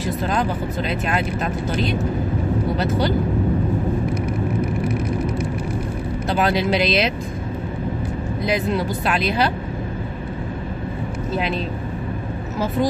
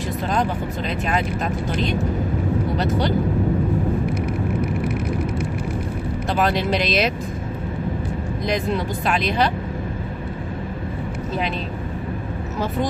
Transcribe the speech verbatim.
السرعة، باخد سرعتي عادي بتاعة الطريق وبدخل. طبعا المرايات لازم نبص عليها، يعني مفروض